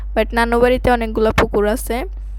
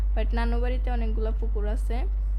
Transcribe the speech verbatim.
But নানু বাড়িতে অনেকগুলো পুকুর আছে।